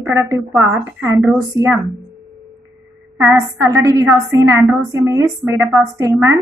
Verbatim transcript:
reproductive part, androsium. As already we have seen, androsium is made up of stamen,